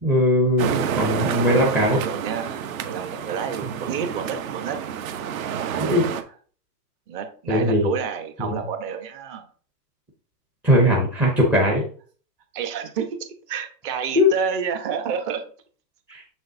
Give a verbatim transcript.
Ừ, còn mày làm cạn. Thường nha, làm cái đấy quần ít, quần ít, quần ít. Quần ít, đây là túi này, không là bỏ đều nhá. Chơi hẳn hai chục cái. Ây da, cày tê nha.